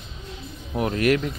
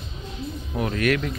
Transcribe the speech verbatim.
और ये भी